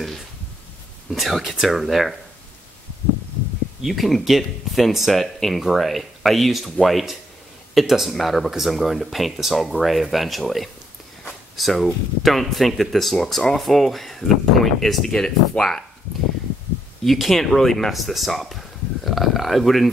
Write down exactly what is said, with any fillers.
until it gets over there. You can get thinset in gray. I used white. It doesn't matter because I'm going to paint this all gray eventually. So don't think that this looks awful. The point is to get it flat. You can't really mess this up. I would